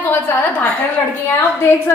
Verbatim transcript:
बहुत ज्यादा धाकड़ लड़की हैं, आप देख सकते